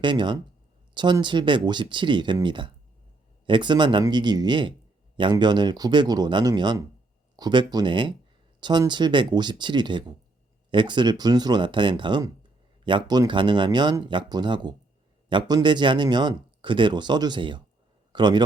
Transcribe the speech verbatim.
빼면 천칠백오십칠이 됩니다. x만 남기기 위해 양변을 구백으로 나누면 구백분의 천칠백오십칠이 되고 x를 분수로 나타낸 다음 약분 가능하면 약분하고 약분되지 않으면 그대로 써주세요. 그럼 이렇게